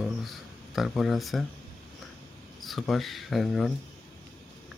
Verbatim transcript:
তারপরে আছে সুপার শ্যানরন